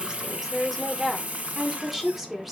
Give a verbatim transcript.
these days, there is no doubt, and for Shakespeare